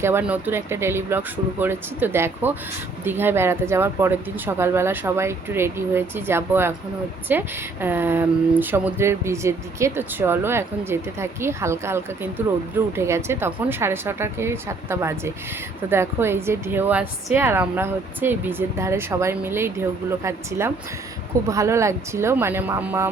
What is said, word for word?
আবার নতুন একটা ডেলি ব্লগ শুরু করেছি। তো দেখো দীঘায় বেড়াতে যাওয়ার পরের দিন সকালবেলা সবাই একটু রেডি হয়েছি, যাব এখন হচ্ছে সমুদ্রের ব্রিজের দিকে। তো চলো এখন যেতে থাকি। হালকা হালকা কিন্তু রৌদ্র উঠে গেছে, তখন সাড়ে ছটাকে সাতটা বাজে। তো দেখো এই যে ঢেউ আসছে আর আমরা হচ্ছে এই ব্রিজের ধারে সবাই মিলে এই ঢেউগুলো খাচ্ছিলাম, খুব ভালো লাগছিল। মানে মাম্মা